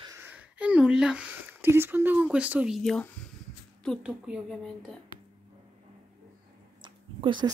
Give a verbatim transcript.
E nulla, ti rispondo con questo video. Tutto qui ovviamente. Questo è